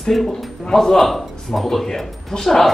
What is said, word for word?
捨てること、まずはスマホと部屋。そしたら